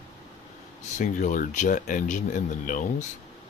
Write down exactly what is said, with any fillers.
Singular jet engine in the nose?